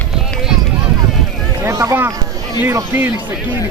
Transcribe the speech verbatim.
Että vaan kiinni, kiinni se, kiinni.